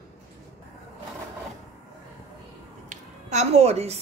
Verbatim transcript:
Amores,